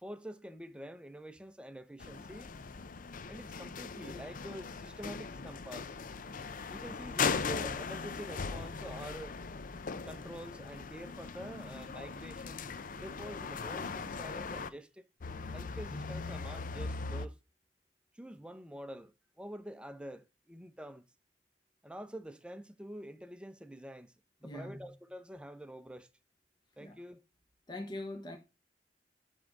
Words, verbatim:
forces can be driven innovations and efficiency, and it's completely like a systematic compass. We can see like uh, emergency response or controls and care for the uh, migration. Therefore, the goal is silent and just healthcare systems are not just those choose one model over the other in terms, and also the strengths to intelligence designs. The Yeah, private hospitals have the robust. Thank yeah. you. Thank you. Thank